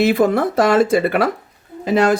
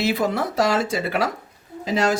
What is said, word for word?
Beef ഒന്ന് താളിച്ചെടുക്കണം. അതിനാവശ്യം